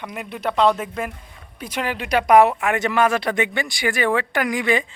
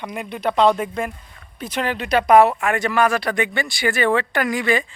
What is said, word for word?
সামনের দুইটা পাও দেখবেন, পিছনের দুইটা পাও, আর এই যে মাজাটা দেখবেন। সে যে ওয়েটটা নিবে